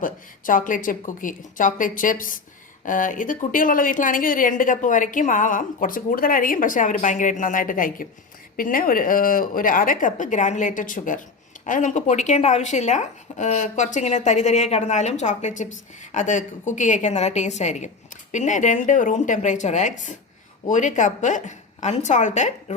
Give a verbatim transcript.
Chocolate chip Kuki chocolate chips. ഇത് കുട്ടികളുള്ള വീട്ടിലാണെങ്കിൽ ഒരു രണ്ട് കപ്പ് വരയ്ക്കും ആവാം, കുറച്ച് കൂടുതലായിരിക്കും, പക്ഷേ അവർ ഭയങ്കരമായിട്ട് നന്നായിട്ട് കഴിക്കും. പിന്നെ ഒരു ഒരു അര കപ്പ് ഗ്രാനുലേറ്റഡ് ഷുഗർ. അത് നമുക്ക് പൊടിക്കേണ്ട ആവശ്യമില്ല, കുറച്ചിങ്ങനെ തരി തരിയായി കിടന്നാലും ചോക്ലേറ്റ് ചിപ്സ് അത് കുക്കി കഴിക്കാൻ നല്ല ടേസ്റ്റ് ആയിരിക്കും. പിന്നെ രണ്ട് റൂം ടെമ്പറേച്ചർ എഗ്സ്, ഒരു കപ്പ് അൺസോൾട്ടഡ്